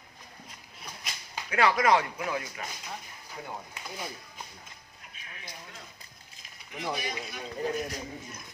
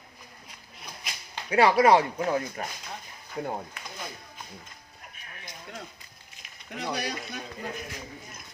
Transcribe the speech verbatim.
cái nào cái nào cái nào gì cả cái nào cái nào cái nào